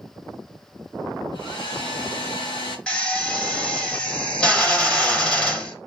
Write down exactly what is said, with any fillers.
(no speech)